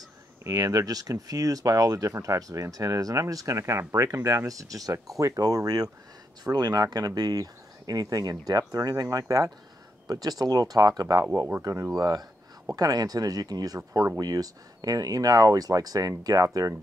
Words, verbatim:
and they're just confused by all the different types of antennas, and I'm just going to kind of break them down. This is just a quick overview. It's really not going to be anything in depth or anything like that, but just a little talk about what we're going to, uh, what kind of antennas you can use for portable use. And you know, I always like saying, get out there and